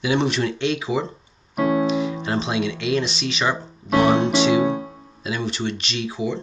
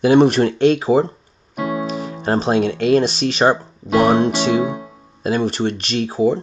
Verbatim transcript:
Then I move to an A chord, and I'm playing an A and a C sharp, one, two. Then I move to a G chord,